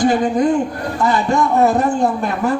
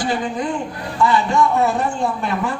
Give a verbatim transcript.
Ini ada orang yang memang